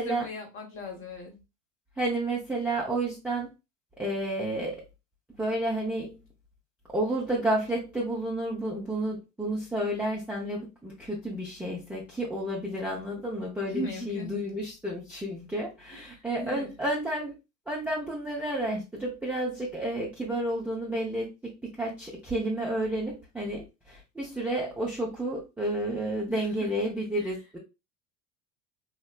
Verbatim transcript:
mesela yapmak lazım, evet. Hani mesela o yüzden e, böyle hani olur da gaflette bulunur bu, bunu bunu söylersen ve bu kötü bir şeyse, ki olabilir, anladın mı? Böyle bir şey Mümkün. duymuştum çünkü. E, ön, Evet. önden önden bunları araştırıp birazcık e, kibar olduğunu belli edecek birkaç kelime öğrenip hani bir süre o şoku e, dengeleyebiliriz.